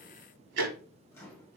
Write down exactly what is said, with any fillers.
(no speech)